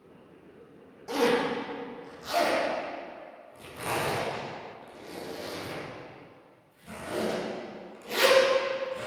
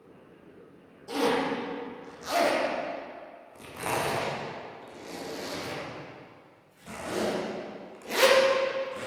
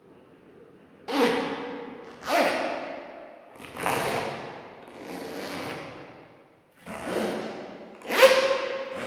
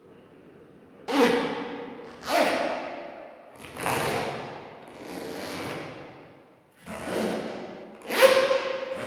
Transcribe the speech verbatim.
(no speech)